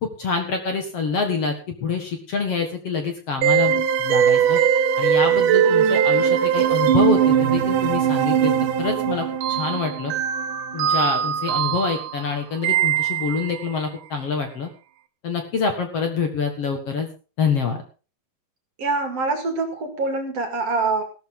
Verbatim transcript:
खूप छान प्रकारे सल्ला दिलात, की पुढे शिक्षण घ्यायचं की लगेच कामाला लागायचं आणि याबद्दल तुमच्या आयुष्यातले काही अनुभव होते ते देखील तुम्ही सांगितलेत. तर खरंच मला खूप छान वाटलं तुमच्या तुमचे अनुभव ऐकताना आणि एकंदरीत तुमच्याशी बोलून देखील मला खूप चांगलं वाटलं. तर नक्कीच आपण परत भेटूयात लवकरच. धन्यवाद. या मला सुद्धा खूप बोलून द अ, अ